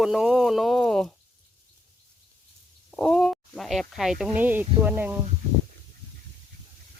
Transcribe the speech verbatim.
โนโนโอ้มาแอบไข่ตรงนี้อีกตัวหนึ่ง